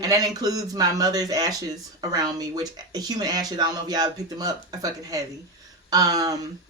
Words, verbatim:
And that includes my mother's ashes around me, which human ashes, I don't know if y'all picked them up, are fucking heavy. Um,